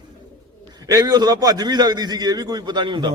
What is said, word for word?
ਇਹ ਵੀ ਉਸ ਦਾ ਭੱਜ ਵੀ ਸਕਦੀ ਸੀ, ਇਹ ਵੀ ਕੋਈ ਪਤਾ ਨਹੀਂ ਹੁੰਦਾ।